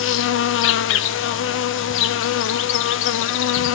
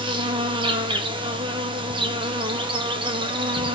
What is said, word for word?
(no speech)